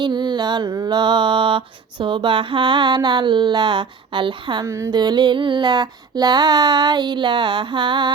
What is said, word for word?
ইল্লাল্লাহ সুবহানাল্লাহ আলহামদুলিল্লাহ লা ইলাহা